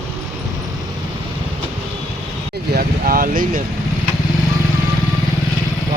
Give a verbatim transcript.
આ લઈ લે